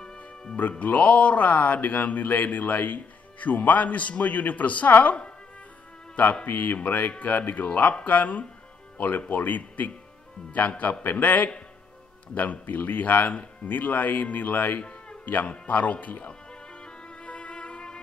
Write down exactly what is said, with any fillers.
bergelora dengan nilai-nilai humanisme universal, tapi mereka digelapkan oleh politik jangka pendek dan pilihan nilai-nilai yang parokial.